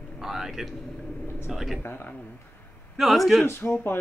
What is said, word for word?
I like it. It's not like it. That, I don't know. No, that's I good. I just hope I